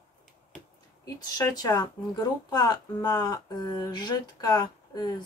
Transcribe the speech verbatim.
I trzecia grupa ma Żydka